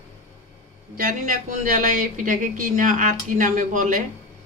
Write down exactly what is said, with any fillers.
জানি না কোন জেলায় এই পিঠাকে কি না আর কি নামে বলে।